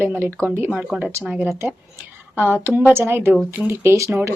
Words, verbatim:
ಫ್ಲೇಮಲ್ಲಿ ಇಟ್ಕೊಂಡು ಮಾಡ್ಕೊಂಡ್ರೆ ಚೆನ್ನಾಗಿರುತ್ತೆ. ತುಂಬ ಜನ ಇದು ತಿಂದು ಟೇಸ್ಟ್ ನೋಡಿ